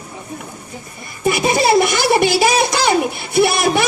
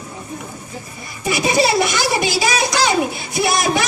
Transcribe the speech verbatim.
تعتقل المحافظة بإدارة قومي في أربعة